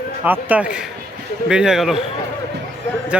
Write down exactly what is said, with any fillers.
আত্মা বেরিয়ে গেল।